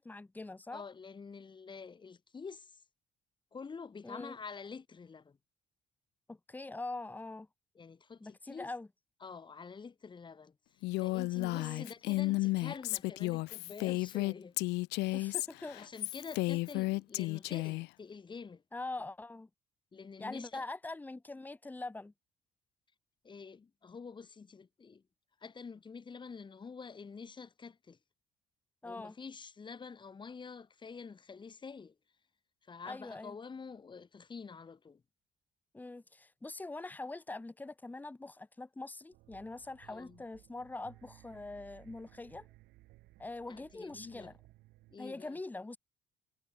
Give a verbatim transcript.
معجنة اه، صح؟ لان ال- الكيس كله بيتعمل مم. على لتر لبن. اوكي اه اه. يعني ده تحطي كتير كيس، قوي. اه، على لتر لبن. You're فانتي نص ده live كده in the انتي كارمة mix with كمان your الكوباية favorite بشوية. D J's عشان كده favorite بتقل، لانه تقل D J. تقل جامد. اه اه. لان يعني النشا، بقى اتقل من كمية اللبن. إيه هو بصي انتي بت... اتقل من كمية اللبن لان هو النشا اتكتل، اه ومفيش لبن او مية كفاية نخليه سايل، ايوه فبقى ايوه. قوامه تخين على طول. مم. بصي هو انا حاولت قبل كده كمان اطبخ اكلات مصري، يعني مثلا اه، حاولت في مرة اطبخ آه، ملوخية. آه، واجهتني هتبقى جميلة. مشكلة. ايه هي بقى؟ جميلة